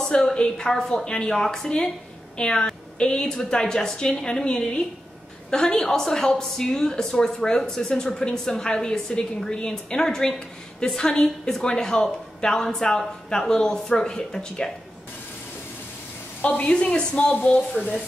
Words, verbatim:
Also a powerful antioxidant and aids with digestion and immunity. The honey also helps soothe a sore throat, so since we're putting some highly acidic ingredients in our drink, this honey is going to help balance out that little throat hit that you get. I'll be using a small bowl for this.